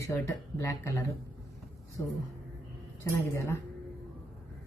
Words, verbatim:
Shirt black colour. So ಚೆನ್ನಾಗಿದೆಯಲ್ಲ.